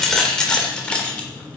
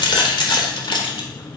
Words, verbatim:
(no speech)